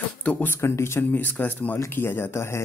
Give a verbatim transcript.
तो उस कंडीशन में इसका इस्तेमाल किया जाता है।